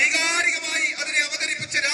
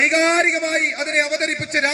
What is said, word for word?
വൈകാരികമായി അതിനെ അവതരിപ്പിച്ച്